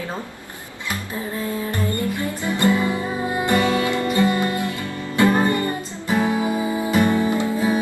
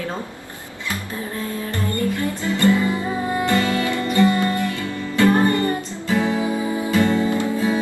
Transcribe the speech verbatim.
เนาะอะไรอะไรไม่เคยจะได้